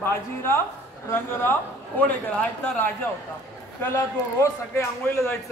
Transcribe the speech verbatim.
बाजीराव रंगराव होळेकर हा इथला राजा होता. त्याला तो रोज सकाळी आंघोळीला जायचा.